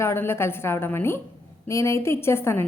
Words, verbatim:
రావడంలో కలిసి రావడం అని నేనైతే ఇచ్చేస్తానండి.